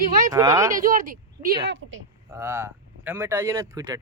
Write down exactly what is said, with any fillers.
ઈ Y ફૂટે જોર દી બે ના ફૂટે હા ટમેટા જે નથી ફૂટે